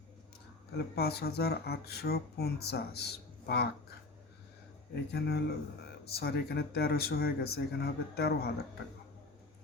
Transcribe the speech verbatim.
তাহলে পাঁচ হাজার আটশো পঞ্চাশ ভাগ এইখানে হলো সরি এখানে তেরোশো হয়ে গেছে, এখানে হবে তেরো হাজার টাকা।